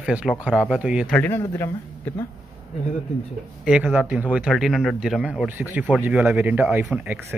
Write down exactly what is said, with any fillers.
Face lock ख़राब है तो ये थर्टीन हंड्रेड दिरहम है। कितना? एक हज़ार तीन सौ एक हज़ार तीन सौ वही थर्टीन हंड्रेड दिरहम है और सिक्सटी फोर जी बी वाला वेरिएंट है, आईफोन एक्स है।